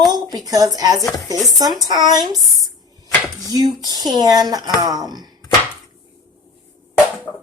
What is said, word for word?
because as it fits, sometimes you can um